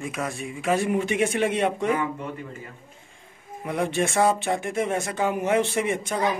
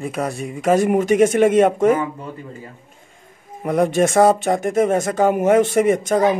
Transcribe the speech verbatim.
विकास जी, विकास जी मूर्ति कैसी लगी आपको? हाँ, बहुत ही बढ़िया। मतलब जैसा आप चाहते थे वैसा काम हुआ है, उससे भी अच्छा काम